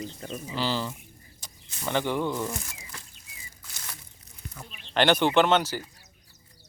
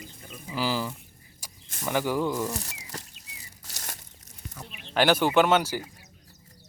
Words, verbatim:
మనకు అయినా సూపర్ మనిషి.